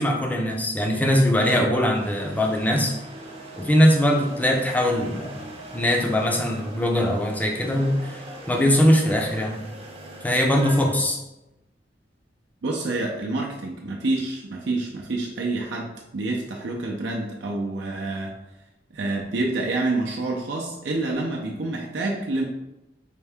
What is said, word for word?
مع كل الناس، يعني في ناس بيبقى ليها قبول عند بعض الناس، وفي ناس برضه تلاقيها بتحاول إن هي تبقى مثلا بلوجر أو زي كده، وما بيوصلوش في الآخر يعني. فهي برضه فرص. بص، هي الماركتينج مفيش مفيش مفيش اي حد بيفتح لوكال براند او آه، آه، بيبدأ يعمل مشروعه الخاص الا لما بيكون محتاج